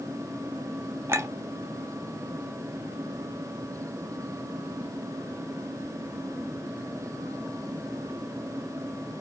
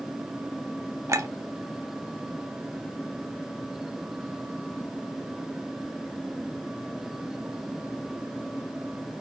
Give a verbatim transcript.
(no speech)